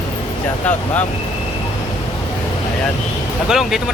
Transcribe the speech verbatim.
Shout out, ma'am. Ayan. Nagulong, dito mo